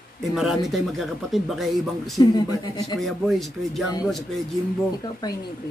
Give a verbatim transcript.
Eh, marami tayong magkakapatid. Baka ibang, si, si Kuya Boy, si Kuya Django, si Kuya Jimbo. Ikaw pa yun,